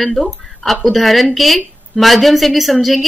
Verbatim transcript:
दो, आप उदाहरण के माध्यम से भी समझेंगे